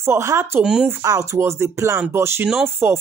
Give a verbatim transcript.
For her to move out was the plan, but she not fall